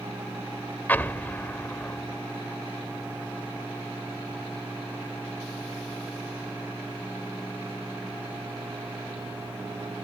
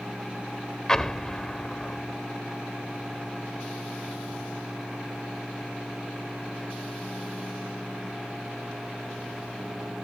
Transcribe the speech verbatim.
(no speech)